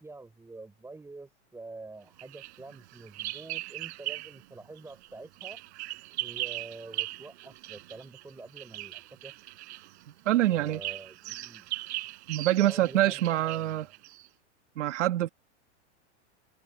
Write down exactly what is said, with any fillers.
ياخ- فيروس، آه، حاجة كلام مش مظبوط، انت لازم تلاحظها في ساعتها و- وتوقف الكلام ده كله قبل ما الاتاك يحصل. فعلا يعني آه، دي لما باجي اه مثلا دي اتناقش مع حاجة. مع حد